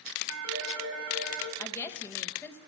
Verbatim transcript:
I get you. Since